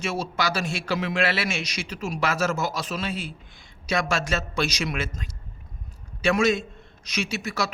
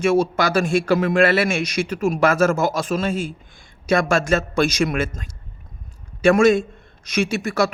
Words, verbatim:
जे उत्पादन हे कमी मिळाल्याने शेतीतून बाजारभाव असूनही त्या बदल्यात पैसे मिळत नाहीत. त्यामुळे शेती पिकातून